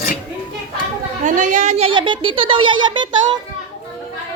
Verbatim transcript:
Ano yan, Yayabet? Dito daw, Yayabet, oh.